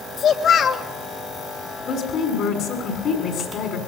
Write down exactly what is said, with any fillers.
Those plain words so completely staggered